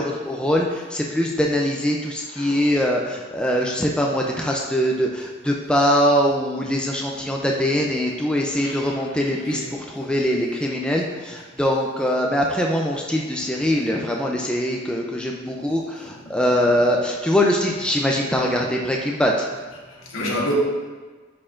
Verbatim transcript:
votre rôle, c'est plus d'analyser tout ce qui est, euh, euh, je sais pas moi, des traces de, de, de pas ou des échantillons d'A D N et tout, et essayer de remonter les pistes pour trouver les, les criminels. Donc, euh, mais après, moi, mon style de série, vraiment les séries que, que j'aime beaucoup, euh, tu vois le style, j'imagine que tu as regardé Breaking Bad. J'adore.